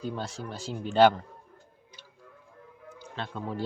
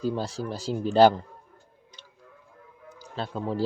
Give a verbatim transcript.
di masing-masing bidang. Nah, kemudian